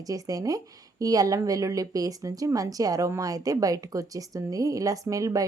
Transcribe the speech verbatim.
చేస్తేనే ఈ అల్లం వెల్లుల్లి పేస్ట్ నుంచి మంచి అరోమా అయితే బయటకు వచ్చేస్తుంది. ఇలా స్మెల్ బయట